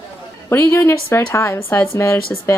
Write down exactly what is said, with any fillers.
What do you do in your spare time besides manage this band?